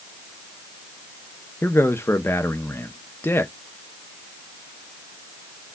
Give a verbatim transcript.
Here goes for a battering ram. Dick!